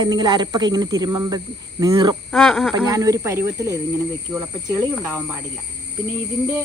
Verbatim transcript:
എന്തെങ്കിലും അരപ്പൊക്കെ ഇങ്ങനെ തിരുമ്പുമ്പോൾ നീറും. അപ്പം ഞാനൊരു പരുവത്തിലേ ഇതിങ്ങനെ വെക്കുകയുള്ളൂ. അപ്പം ചെളി ഉണ്ടാവാൻ പാടില്ല. പിന്നെ ഇതിൻ്റെ